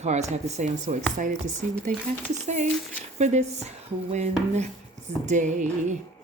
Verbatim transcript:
cards have to say. I'm so excited to see what they have to say for this Wednesday.